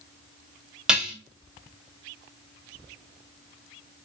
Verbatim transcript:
(no speech)